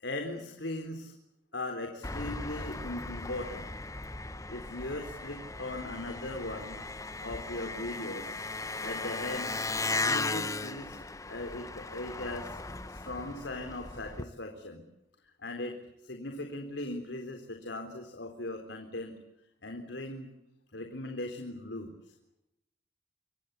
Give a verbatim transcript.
End screens are extremely im- important. If viewers click on another one of your videos at the end, YouTube sees uh, it, it as strong sign of satisfaction, and it significantly increases the chances of your content entering recommendation loops.